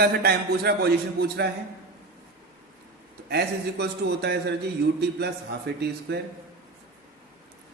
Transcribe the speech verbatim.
से टाइम पूछ रहा है, पोजीशन पूछ रहा है, तो s इज इक्वल टू होता है sir ji U T plus half A T square.